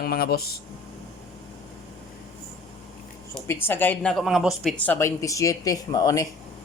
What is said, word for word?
mga boss. So pizza guide na ko mga boss, pizza twenty-seven mao ni.